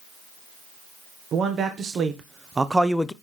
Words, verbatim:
Go on back to sleep. I'll call you again.